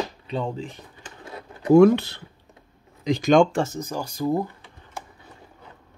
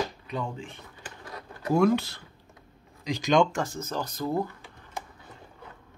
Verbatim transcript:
glaube ich. Und ich glaube, das ist auch so,